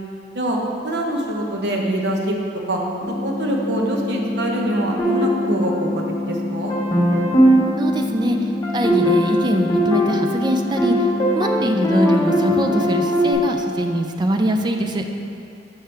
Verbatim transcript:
じゃあ、普段の仕事でリーダーシップとかサポート力を上司に伝えるにはどんな工夫が効果的ですか？そうですね。会議で意見をまとめて発言したり、困っている同僚をサポートする姿勢が自然に伝わりやすいです。